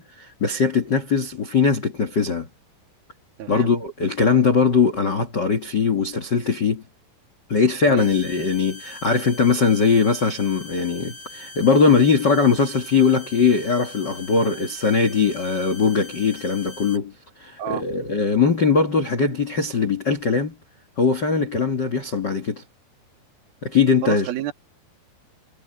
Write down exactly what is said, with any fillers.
بس هي بتتنفذ وفي ناس بتنفذها. تمام. برضو الكلام ده برضو انا قعدت قريت فيه واسترسلت فيه. لقيت فعلا ال- يعني عارف انت مثلا زي مثلا عشان يعني برضه لما تيجي تتفرج على مسلسل فيه يقول لك ايه اعرف الاخبار السنه دي، آه، برجك ايه الكلام ده كله. اه. آه، آه، ممكن برضه الحاجات دي تحس اللي بيتقال كلام، هو فعلا الكلام ده بيحصل بعد كده. اكيد انت. خلاص خلينا